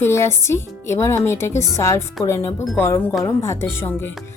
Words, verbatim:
ফিরে আসছি। এবার আমি এটাকে সার্ভ করে নেব গরম গরম ভাতের সঙ্গে।